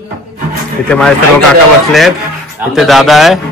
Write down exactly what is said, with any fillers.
इथे माझे सर्व काका बसले आहेत. इथे दादा आहे.